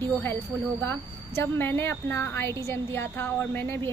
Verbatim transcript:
Video helpful होगा। जब मैंने अपना आई आई टी एग्जाम दिया था और मैंने भी